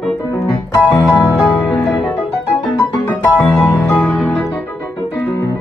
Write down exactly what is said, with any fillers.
(no speech)